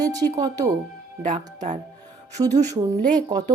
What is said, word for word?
শুনেছি কত ডাক্তার, শুধু শুনলে কত